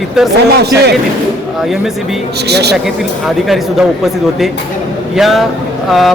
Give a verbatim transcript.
इतर सर्व M S C B या शाखेतील अधिकारी सुद्धा उपस्थित होते. या